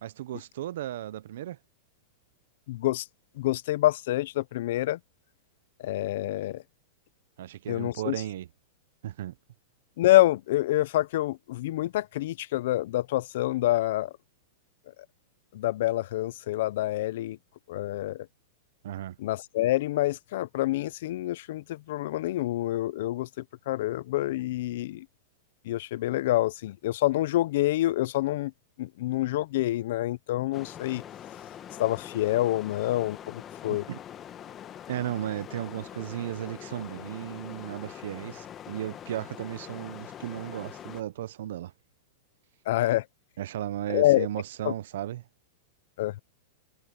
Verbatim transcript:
Mas tu gostou da, da primeira? Gos- Gostei bastante da primeira. Achei que Eu havia um não sei se... porém aí. Não, eu, eu ia falar que eu vi muita crítica da, da atuação da, da Bella Ramsey, lá da Ellie, é, Aham. na série, mas, cara, pra mim, assim, acho que não teve problema nenhum. Eu, eu gostei pra caramba e, e achei bem legal, assim. Eu só não joguei, eu só não, não joguei, né? Então não sei se estava fiel ou não, como que foi. É, não, mas tem algumas coisinhas ali que são bem nada fiéis. E o pior é que eu também sou um dos que não gosto da atuação dela. Ah, é. Eu acho ela mais sem emoção, sabe? É.